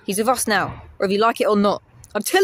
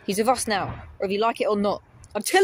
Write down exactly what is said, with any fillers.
He's with us now, whether you like it or not. I'm telling